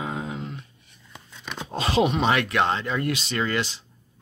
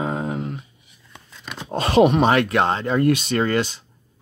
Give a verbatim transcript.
Um, oh my God, are you serious?